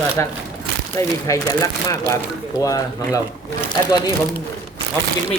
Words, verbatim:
ท่านไม่มีใครจะรักมากกว่าตัวของเราและตัวนี้ผมผมกินไม่